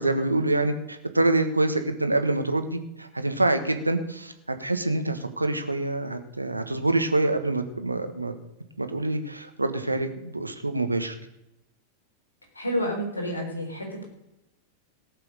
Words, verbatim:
زي ما بيقولوا يعني، الطريقة ديّة كويسة جدًا قبل ما تردّي، هتنفعِك جدًا، هتحسّي إن أنتِ هتفكّري شوية، هت هتصبري شوية قبل ما ت ما ما ما تقولي رَد فعلِك بأسلوب مباشر. حلوة أوي الطريقة دي، حتّة